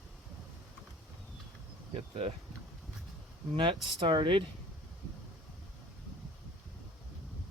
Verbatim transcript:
Get the net started.